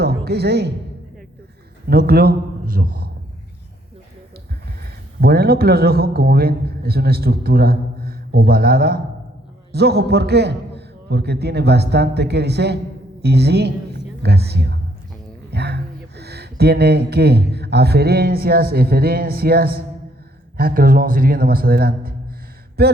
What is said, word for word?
¿Qué dice ahí? Núcleo rojo. Bueno, el núcleo rojo, como ven, es una estructura ovalada. Rojo, ¿por qué? Porque tiene bastante, ¿qué dice? Irrigación. ¿Ya? Tiene, ¿qué? Aferencias, eferencias, ya que los vamos a ir viendo más adelante.